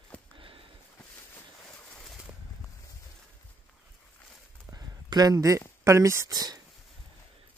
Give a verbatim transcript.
Plaine des palmistes.